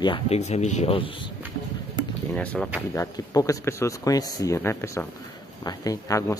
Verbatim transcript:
e artigos religiosos. Aqui nessa localidade que poucas pessoas conheciam, né, pessoal? Mas tem algumas